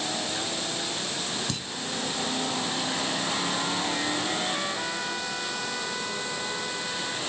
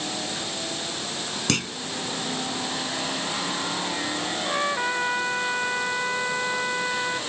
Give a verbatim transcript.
(no speech)